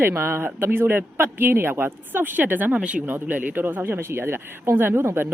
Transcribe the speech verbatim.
ချိန်မှာသမီးဆိုးလဲပတ်ပြေးနေရကွာစောက်ရှက်တစမ်းမှမရှိဘူးနော်သူလဲလေတော်တော်စောက်ရှက်မရှိရသေးလားပုံစံမျိုးတုံပဲ